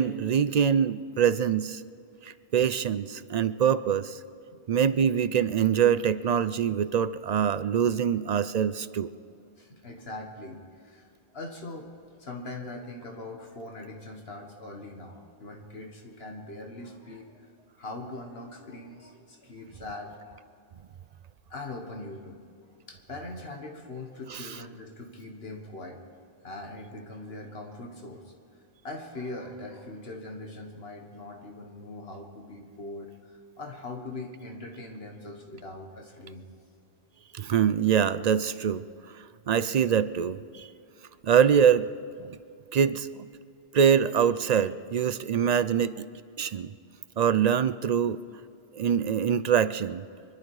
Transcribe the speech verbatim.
regain presence, patience, and purpose, maybe we can enjoy technology without uh, losing ourselves too. Exactly. Also, sometimes I think about phone addiction starts early now. Even kids who can barely speak how to unlock screens, skip ads, and open YouTube. Parents handed phones to children just to keep them quiet, and it becomes their comfort source. I fear that future generations might not even know how to be bored or how to be entertain themselves without a screen. Yeah, that's true. I see that too. Earlier, kids played outside, used imagination, or learned through in, interaction.